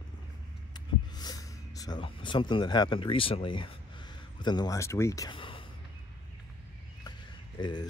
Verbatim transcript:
So something that happened recently within the last week is